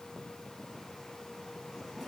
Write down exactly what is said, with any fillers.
(no speech)